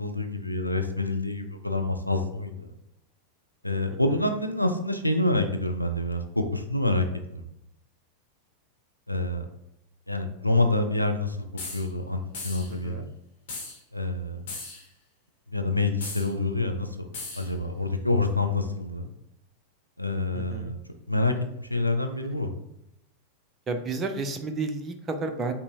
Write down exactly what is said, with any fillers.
puzzle gibi ya da resmedildiği gibi o kadar masalsı mıydı? Eee, o dönemlerin aslında şeyini merak ediyorum ben de biraz, kokusunu merak ediyorum. Eee, yani Roma'da bir yer nasıl kokuyordu antik Hı Yunan'da bir hı. yer? Eee, ya da meytikleri oluyordu ya, nasıl acaba? Oradaki ortam nasıldı? Hı hı. Eee, çok merak ettiğim şeylerden biri bu. Ya, bize resmedildiği kadar ben